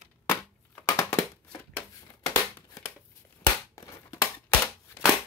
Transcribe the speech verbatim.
(no speech)